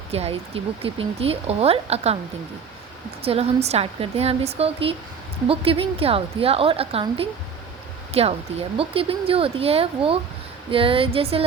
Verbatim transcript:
क्या है इसकी, बुक कीपिंग की और अकाउंटिंग की। चलो हम स्टार्ट करते हैं अब इसको कि बुक कीपिंग क्या होती है और अकाउंटिंग क्या होती है। बुक कीपिंग जो होती है वो जैसे